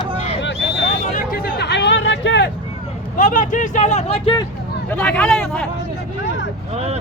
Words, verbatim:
بابا ركز انت حيوان ركز. بابا كيس يلا ركز. اضحك علي يا